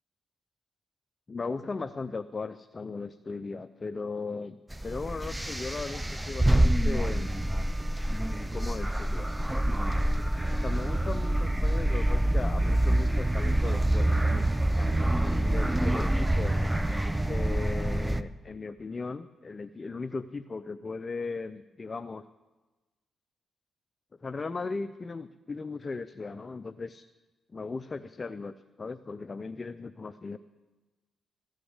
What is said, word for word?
Me gustan bastante los jugadores españoles, te diría, pero, pero bueno, no sé, yo la verdad es que soy bastante, ¿cómo decirlo? O sea, me gustan mucho los españoles, lo que pasa es que aprecio mucho el talento de fuera también. De hecho, el equipo, eh, en mi opinión, el, equi- el único equipo que puede, digamos, o sea, el Real Madrid tiene, tiene mucha diversidad, ¿no? Entonces, me gusta que sea diverso, ¿sabes? Porque también tienes mucho más nivel.